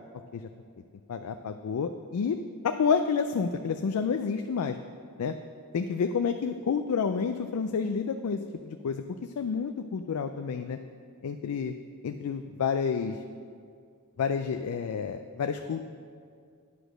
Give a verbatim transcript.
ok, já tá feito, tem que pagar, pagou e acabou aquele assunto, aquele assunto já não existe mais, né. Tem que ver como é que culturalmente o francês lida com esse tipo de coisa, porque isso é muito cultural também, né, entre entre várias várias, eh, várias culturas